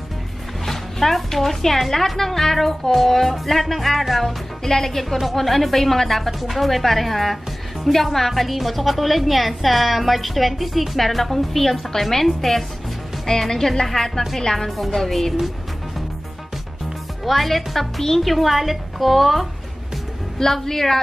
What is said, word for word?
Tapos, yan. Lahat ng araw ko, lahat ng araw, nilalagyan ko kung ano ba yung mga dapat kong gawin para ha, hindi ako makakalimot. So, katulad niyan, sa March twenty-six, meron akong film sa Clementes. Ayan, nandyan lahat ng kailangan kong gawin. Wallet na pink, yung wallet ko. Lovely wrap.